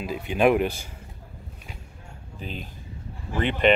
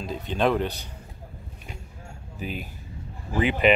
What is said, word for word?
And if you notice, the repast